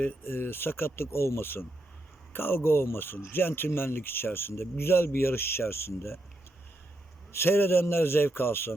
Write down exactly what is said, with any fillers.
E, sakatlık olmasın, kavga olmasın, centilmenlik içerisinde, güzel bir yarış içerisinde seyredenler zevk alsın.